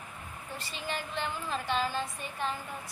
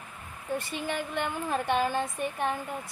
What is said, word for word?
তো সিঙ্গারগুলো এমন হওয়ার কারণ আছে, কারণটা হচ্ছে